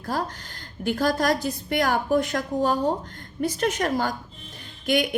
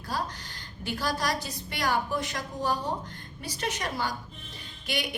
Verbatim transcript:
दिखा दिखा था जिस पे आपको शक हुआ हो। मिस्टर शर्मा के